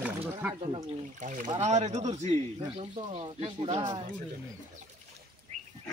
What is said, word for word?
পারারে তো ধরছি